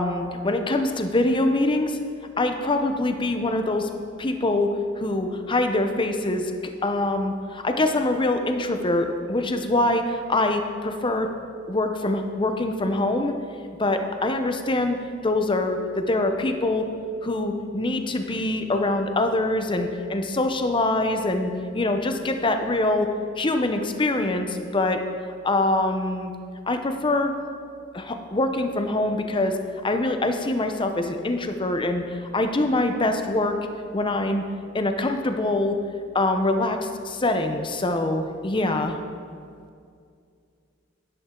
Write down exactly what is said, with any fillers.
Um, when it comes to video meetings, I'd probably be one of those people who hide their faces. Um, I guess I'm a real introvert, which is why I prefer work from working from home. But I understand those are that there are people who need to be around others and, and socialize and, you know, just get that real human experience. But um, I prefer working from home because I really, I see myself as an introvert, and I do my best work when I'm in a comfortable, um, relaxed setting. So, yeah.